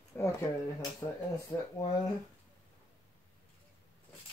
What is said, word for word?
Okay, that's the instant one.